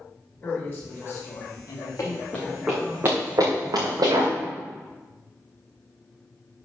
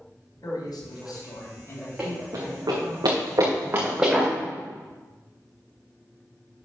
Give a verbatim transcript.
curious with this story, and I think I found